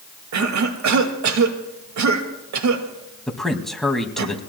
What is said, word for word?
The prince hurried to the